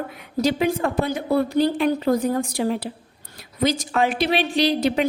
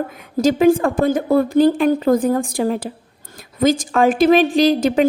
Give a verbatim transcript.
depends upon the opening and closing of stomata, which ultimately depends